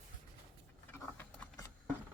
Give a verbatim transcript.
(no speech)